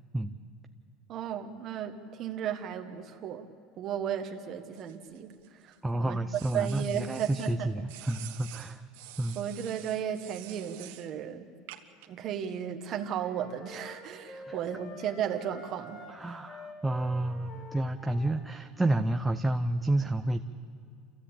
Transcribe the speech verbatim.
嗯。哦，那听着还不错。不过我也是学计算机，我们哦，这个是吗？专业，那你原来是学姐。嗯。我们这个专业前景就是，你可以参考我的我我现在的状况。啊，对啊，感觉这两年好像经常会